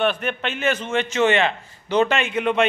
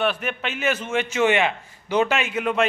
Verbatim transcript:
दस दे पहले सूए चोया दो ढाई किलो बाई